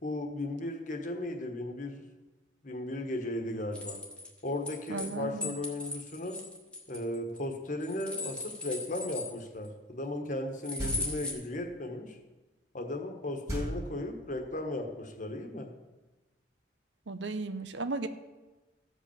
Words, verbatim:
Bu bin bir Gece miydi? bin bir bin bir Gece'ydi galiba. Oradaki başrol oyuncusunu e, posterine asıp reklam yapmışlar. Adamın kendisini getirmeye gücü yetmemiş. Adamın posterini koyup reklam yapmışlar, iyi mi? O da iyiymiş ama